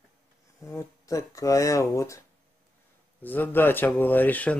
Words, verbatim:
Вот такая вот задача была решена.